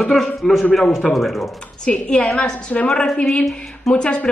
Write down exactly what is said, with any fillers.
nosotros nos hubiera gustado verlo. Sí, y además solemos recibir muchas preguntas